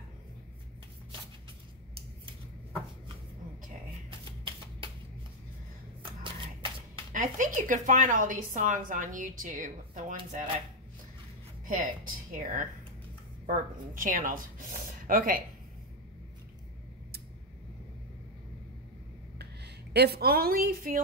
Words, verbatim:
Okay. All right. And I think you could find all these songs on YouTube, the ones that I picked here, or channeled. Okay. If only feel